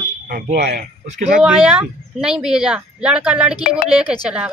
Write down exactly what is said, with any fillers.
वो आया, उसके साथ वो आया नहीं भेजा, लड़का लड़की वो लेके चला।